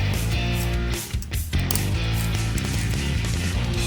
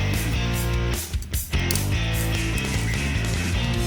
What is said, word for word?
(no speech)